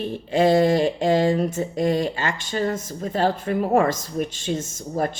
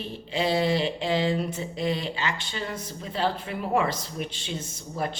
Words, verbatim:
uh, and uh, actions without remorse, which is what